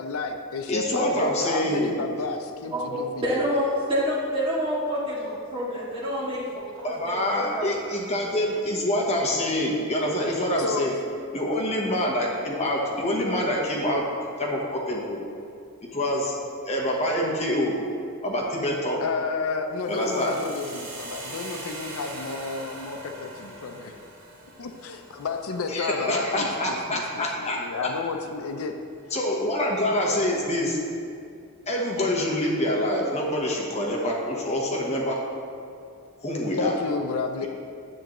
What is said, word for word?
Like, it's what I'm saying. They don't, they don't, they don't want to get a problem. They don't want to make a problem. Uh, it, it can take, it's what I'm saying. You understand? It's what I'm saying. The only man that came out, the only man that came out, time of Pokémon, it was uh, Baba M K O, Baba Tibeton. Uh, no, you understand? No, no, no, no, no. I don't think we have more, more perspective from Baba Tibeton. I don't want to again. So what I'm trying to say is this: everybody should live their life. Nobody should call. We should also remember whom we are.